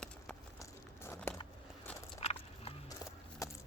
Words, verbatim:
(no speech)